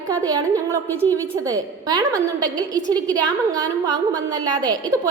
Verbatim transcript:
ാണ് ഞങ്ങളൊക്കെ ജീവിച്ചത്. വേണമെന്നുണ്ടെങ്കിൽ ഇച്ചിരി ഗ്രാമെങ്ങാനും വാങ്ങുമെന്നല്ലാതെ ഇത്